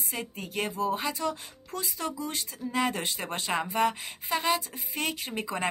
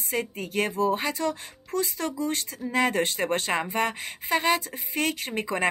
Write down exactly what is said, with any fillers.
دیگه و حتی پوست و گوشت نداشته باشم و فقط فکر میکنم